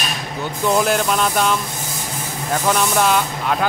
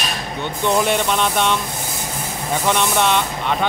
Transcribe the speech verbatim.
চোদ্দো হোলের বানাতাম, এখন আমরা আঠাশ